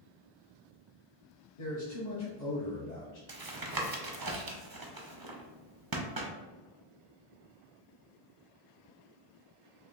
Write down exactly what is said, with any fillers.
There's too much odor about you.